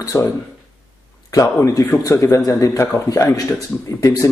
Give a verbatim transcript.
Flugzeugen. Klar, ohne die Flugzeuge wären sie an dem Tag auch nicht eingestürzt. In dem Sinne